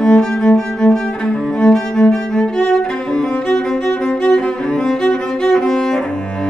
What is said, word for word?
(no speech)